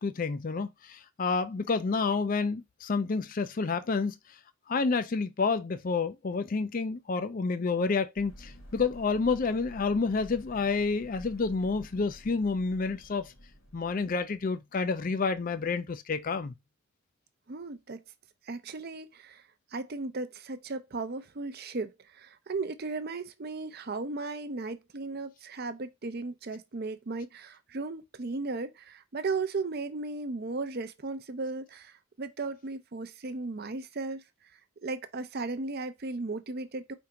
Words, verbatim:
two things, you know, uh, because now when something stressful happens, I naturally pause before overthinking or, or maybe overreacting, because almost, I mean, almost as if I, as if those more, those few more minutes of morning gratitude kind of rewired my brain to stay calm. Oh, that's actually, I think that's such a powerful shift. And it reminds me how my night cleanups habit didn't just make my room cleaner, but also made me more responsible without me forcing myself. Like uh, suddenly I feel motivated to